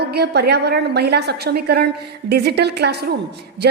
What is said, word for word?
आरोग्य, पर्यावरण, महिला सक्षमीकरण, डिजिटल क्लासरूम,